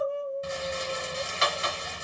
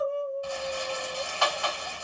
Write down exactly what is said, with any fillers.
(no speech)